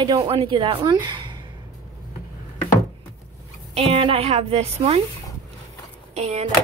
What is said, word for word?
I don't want to do that one. And I have this one. And I